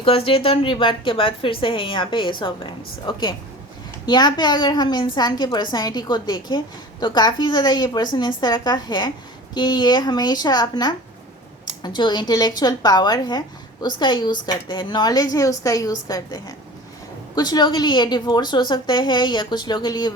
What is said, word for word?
Because death on rebirth के बाद फिर से है यहाँ पे एस ऑफ वैंड्स। ओके, यहाँ पे अगर हम इंसान के पर्सनैलिटी को देखें तो काफ़ी ज़्यादा ये पर्सन इस तरह का है कि ये हमेशा अपना जो इंटेलेक्चुअल पावर है उसका यूज़ करते हैं, नॉलेज है उसका यूज़ करते हैं। कुछ लोगों के लिए ये डिवोर्स हो सकता है या कुछ लोगों के लिए